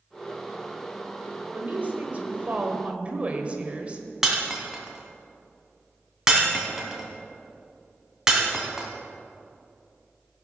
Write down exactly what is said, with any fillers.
Well, these seem to fall upon Bruay's ears.